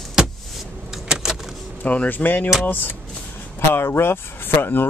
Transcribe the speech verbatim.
Owner's manuals, power roof, front and rear.